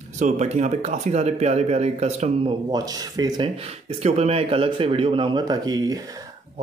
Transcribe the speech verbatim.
So so, but यहाँ पे काफ़ी सारे प्यारे प्यारे कस्टम वॉच फेस हैं। इसके ऊपर मैं एक अलग से वीडियो बनाऊंगा ताकि